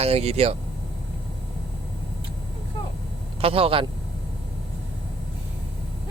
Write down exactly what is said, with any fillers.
กันกี่เที่ยวเท่าเท่ากัน